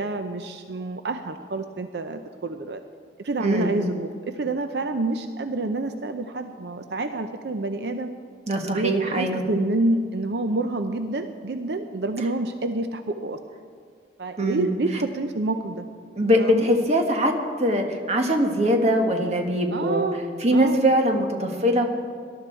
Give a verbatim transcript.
ده مش مؤهل خالص إن أنت تدخله دلوقتي، افرض عندها أي إمم. ظروف، افرض أنا فعلًا مش قادرة إن أنا أستقبل حد، ما هو ساعات على فكرة البني آدم ده بيبقى صحيح حاسس أيوه. إن إن هو مرهق جدًا، جدًا، لدرجة إن هو مش قادر يفتح بُقّه أصلًا، فليه ليه إمم. تحطّني في الموقف ده؟ ب فاهمة؟ بتحسيها ساعات عَشَم زيادة والّا بيبقوا آه، في ناس آه. فعلًا متطفّلة؟